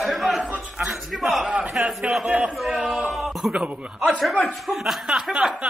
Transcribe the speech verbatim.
제발 또 치지 마. 안녕하세요. 뭐가 뭐가? 아 제발 좀 제발.